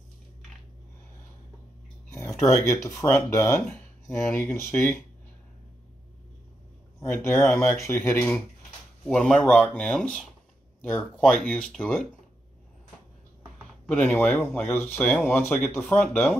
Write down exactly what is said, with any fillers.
After I get the front done, and you can see right there, I'm actually hitting one of my rock nyms. They're quite used to it. But anyway, like I was saying, once I get the front done,